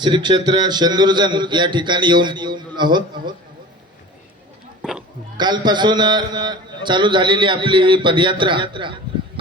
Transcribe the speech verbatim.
श्री क्षेत्र शेंदुरजन या ठिकाणी येऊन आहोत। कालपासून चालू झालेली आपली ही पदयात्रा